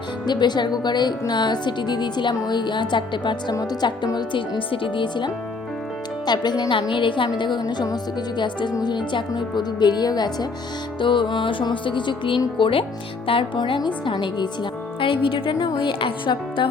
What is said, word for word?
দিয়ে প্রেশার কুকারে সিটি দিয়ে দিয়েছিলাম ওই চারটে পাঁচটা মতো চারটে মতো সিটি দিয়েছিলাম। তারপরে এখানে নামিয়ে রেখে আমি দেখো এখানে সমস্ত কিছু গ্যাস ট্যাস মুছে নিচ্ছি। এখন ওই প্রদীপ বেরিয়েও গেছে, তো সমস্ত কিছু ক্লিন করে তারপরে আমি স্নানে গিয়েছিলাম। আর এই ভিডিওটা না ওই এক সপ্তাহ